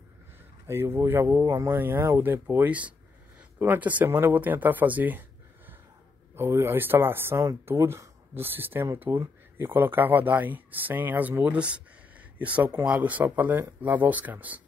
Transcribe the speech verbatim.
Aí eu vou, já vou amanhã ou depois, durante a semana eu vou tentar fazer a instalação de tudo, do sistema tudo, e colocar a rodar aí, sem as mudas e só com água só para lavar os canos.